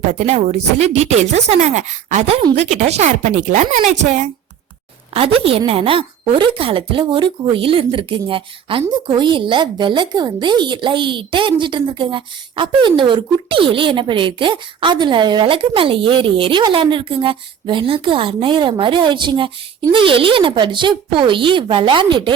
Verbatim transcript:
பத்தின ஒரு சில டீடைல்ஸும் சொன்னாங்க. அதை உங்ககிட்ட ஷேர் பண்ணிக்கலாம்னு நினைச்சேன். அது என்னன்னா, ஒரு காலத்துல ஒரு கோயில் இருந்திருக்குங்க. அந்த கோயில்ல விளக்கு வந்து லைட்டா எரிஞ்சிட்டு இருந்திருக்குங்க. அப்ப இந்த ஒரு குட்டி எலி என்ன பண்ணிருக்கு, அதுல விளக்கு மேல ஏறி ஏறி விளையாண்டு இருக்குங்க. விளக்கு அணையிற மாதிரி ஆயிடுச்சுங்க. இந்த எலி என்ன பண்ணிச்சு, போய் விளையாண்டுட்டு